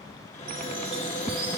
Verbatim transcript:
(no speech)